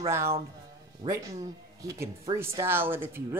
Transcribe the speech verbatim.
round, written. He can freestyle it if you really